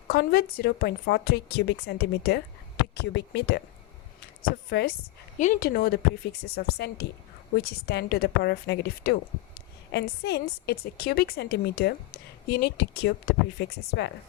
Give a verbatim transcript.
Convert zero point four three cubic centimeter to cubic meter. So first, you need to know the prefixes of centi, which is ten to the power of negative two. And since it's a cubic centimeter, you need to cube the prefix as well.